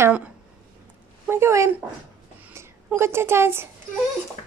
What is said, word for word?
Out. We're going. I'm going to Dad.